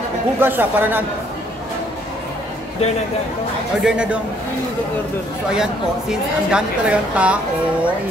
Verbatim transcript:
Gugas siya para na order na doon. Order na doon. So ayan po, since ang dami talagang tao,